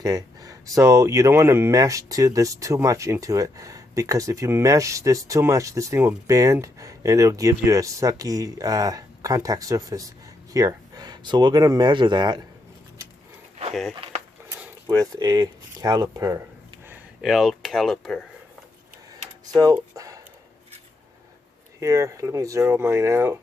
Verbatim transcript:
Okay, so you don't want to mesh to this too much into it, because if you mesh this too much, this thing will bend and it'll give you a sucky uh, contact surface here. So we're going to measure that, okay, with a caliper, L caliper. So here, let me zero mine out.